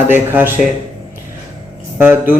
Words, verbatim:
દેખાશે.